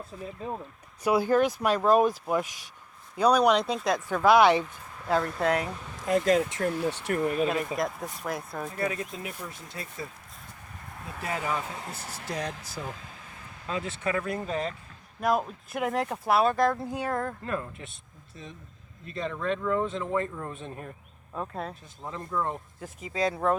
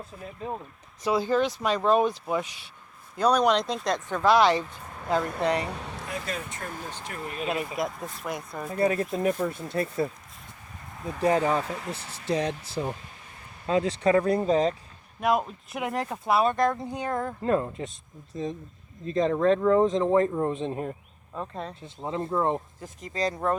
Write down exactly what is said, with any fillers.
of that building. So here's my rose bush. The only one I think that survived everything. I've got to trim this too. I gotta, gotta get, get this way. So I got to get the nippers and take the the dead off it. This is dead, so I'll just cut everything back. Now, should I make a flower garden here? No, just the, you got a red rose and a white rose in here. Okay. Just let them grow. Just keep adding roses.